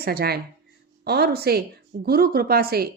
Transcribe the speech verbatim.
सजाएं और उसे गुरु कृपा से